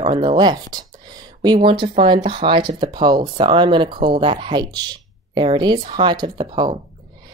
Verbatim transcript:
on the left. We want to find the height of the pole, so I'm going to call that h. There it is, height of the pole.